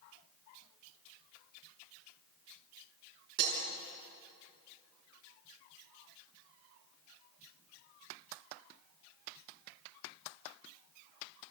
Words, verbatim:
(no speech)